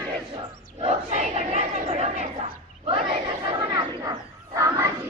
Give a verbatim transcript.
लोकशाही गणराज्य घडवण्याचा व त्याच्या सर्व नागरिकांना सामाजिक